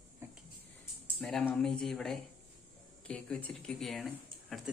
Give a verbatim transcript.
നേരെ mummy G ഇവിടെ cake വെച്ചിരിക്കുകയാണ്. അടുത്ത